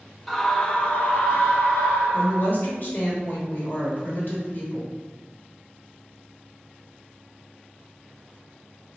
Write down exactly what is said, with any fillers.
From the Western standpoint, we are a primitive people.